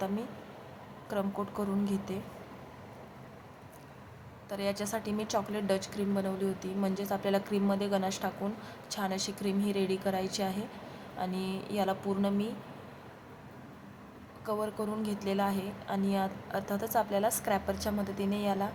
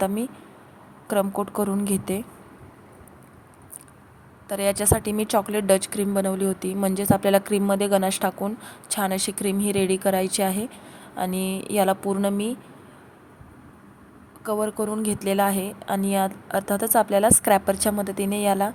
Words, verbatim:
आता मी क्रमकोट करून घेते. तर याच्यासाठी मी चॉकलेट डच क्रीम बनवली होती, म्हणजेच आपल्याला क्रीममध्ये गनाश टाकून छान अशी क्रीम ही रेडी करायची आहे. आणि याला पूर्ण मी कवर करून घेतलेला आहे. आणि या अर्थातच आपल्याला स्क्रॅपरच्या मदतीने याला